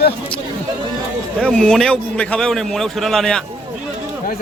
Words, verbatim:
मनायाव बुंलायखाबाय हनै मनायाव सोना लानाया